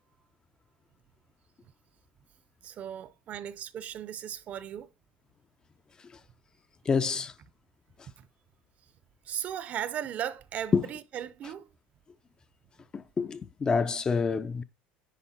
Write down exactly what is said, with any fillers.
So my next question, this is for you. Yes, So has a luck every help you? that's a